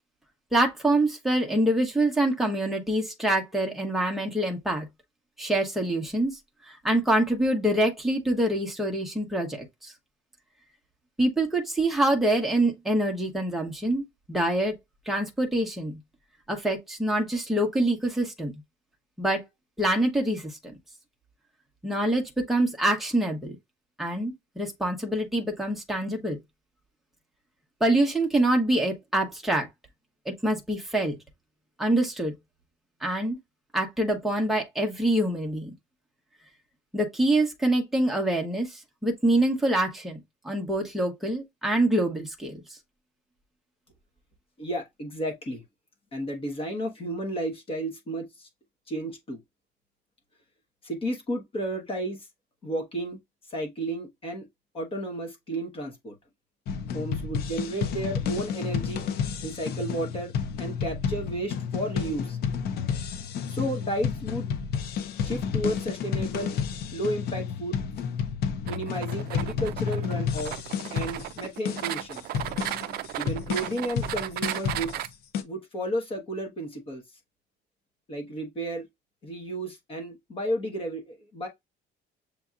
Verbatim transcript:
Platforms where individuals and communities track their environmental impact, share solutions, and contribute directly to the restoration projects. People could see how their en- energy consumption, diet, transportation affects not just local ecosystem but planetary systems. Knowledge becomes actionable and responsibility becomes tangible. Pollution cannot be ab- abstract. It must be felt, understood, and acted upon by every human being. The key is connecting awareness with meaningful action on both local and global scales. Yeah, exactly. And the design of human lifestyles must change too. Cities could prioritize walking, cycling, and autonomous clean transport. Homes would generate their own energy, recycle water, and capture waste for reuse. So, diets would shift towards sustainable, low impact food, minimizing agricultural runoff and methane emissions. Even clothing and consumer goods would follow circular principles like repair, reuse, and biodegrad- bi-